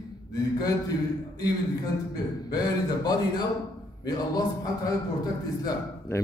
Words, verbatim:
You can't even you can't bury the body now. May Allah subhanahu wa ta'ala protect Islam.